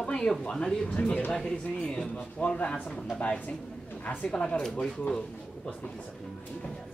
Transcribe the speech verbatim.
तपाईँ यो भन्नाले हेर्दाखेरि चाहिँ पल र आँचल भन्दा बाहेक चाहिँ हास्य कलाकारहरू बढीको उपस्थिति छ।